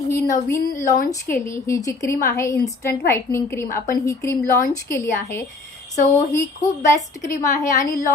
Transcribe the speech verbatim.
ही नवीन launch केली ही जी cream आहे instant whitening cream, आपण ही क्रीम लॉन्च केली आहे. सो ही खूप बेस्ट क्रीम आहे आणि